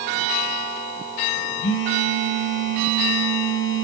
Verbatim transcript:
(no speech)